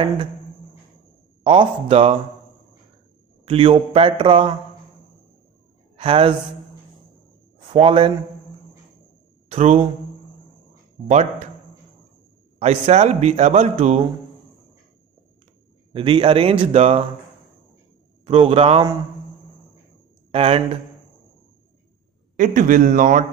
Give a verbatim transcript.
and of the Cleopatra has fallen through, but I shall be able to rearrange the program and it will not